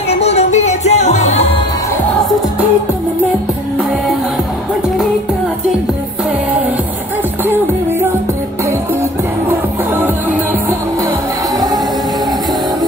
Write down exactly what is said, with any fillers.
무덤 위에 태워 솔직히 뻔한 멘트네 완전히 떨어진 내 face I just tell me we don't